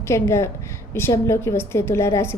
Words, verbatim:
ముఖ్యంగా విషయంలోకి వస్తే తులారాశి